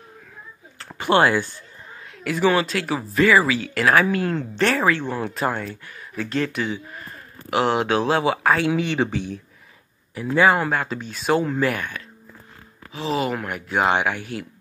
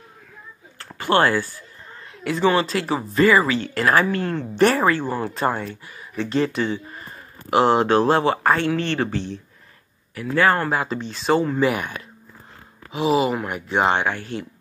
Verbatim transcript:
Plus, it's going to take a very, and I mean very long time to get to uh, the level I need to be. And now I'm about to be so mad. Oh my god, I hate